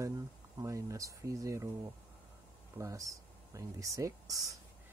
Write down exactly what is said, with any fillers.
minus phi zero plus ninety-six